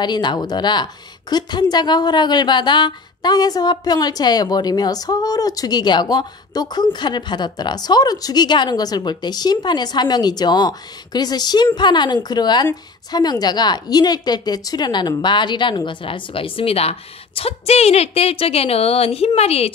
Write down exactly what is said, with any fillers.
말이 나오더라. 그 탄자가 허락을 받아 땅에서 화평을 제해버리며 서로 죽이게 하고 또 큰 칼을 받았더라. 서로 죽이게 하는 것을 볼 때 심판의 사명이죠. 그래서 심판하는 그러한 사명자가 인을 뗄 때 출현하는 말이라는 것을 알 수가 있습니다. 첫째 인을 뗄 적에는 흰말이